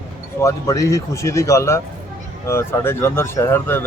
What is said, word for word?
ਸੋ ਅੱਜ ਬੜੀ ਹੀ ਖੁਸ਼ੀ ਦੀ ਗੱਲ ਹੈ ਸਾਡੇ ਜਲੰਧਰ ਸ਼ਹਿਰ ਦੇ